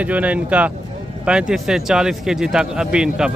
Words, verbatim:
जो है ना इनका पैंतीस से चालीस के जी तक अभी इनका